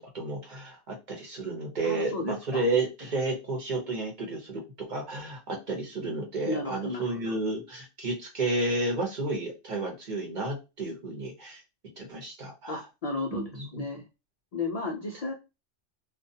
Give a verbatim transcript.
こともあったりするのああ、で、ま、そそうですか。れでこうしようとやり取りをすることがあったりするので、なるほあの、そうどなるほど。いう気ぃ付けはすごい台湾強いなっていう風に見てました。あ、なるほうん、どでうん。すね。で、まあ、実際